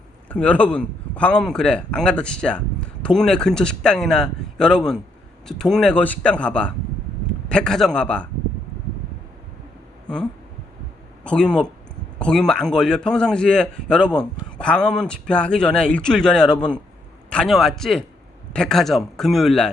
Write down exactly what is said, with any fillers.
그럼 여러분 광화문 그래 안 갖다 치자. 동네 근처 식당이나 여러분 저 동네 거 식당 가봐. 백화점 가봐. 응? 거기 뭐 거기 뭐 안 걸려? 평상시에 여러분 광화문 집회하기 전에 일주일 전에 여러분 다녀왔지? 백화점 금요일날